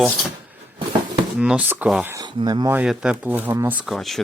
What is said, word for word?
носка. Немає теплого носка.